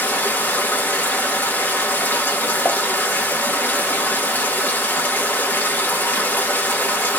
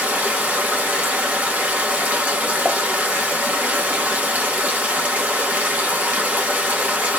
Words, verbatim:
(no speech)